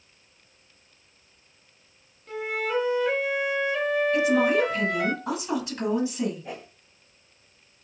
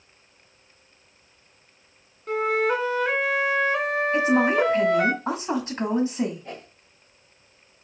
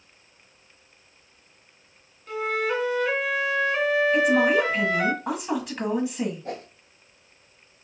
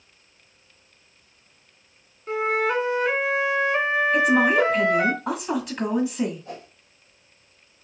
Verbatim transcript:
It's my opinion. I'll start to go and see.